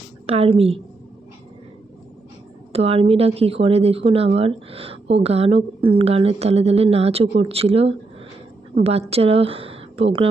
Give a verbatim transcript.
Army. তো আর্মিরা কি করে দেখুন, আবার ও গানও গানের তালে তালে নাচও করছিল। বাচ্চারা প্রোগ্রাম